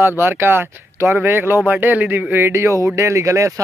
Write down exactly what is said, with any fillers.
भर का तुम वेख लो मैं डेली दी वीडियो हूँ डेली गले